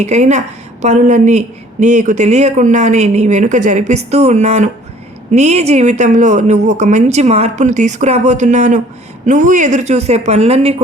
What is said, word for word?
నీకైనా పనులన్నీ నీకు తెలియకుండానే నీ వెనుక జరిపిస్తూ ఉన్నాను. నీ జీవితంలో నువ్వు ఒక మంచి మార్పును తీసుకురాబోతున్నాను. నువ్వు ఎదురు చూసే పనులన్నీ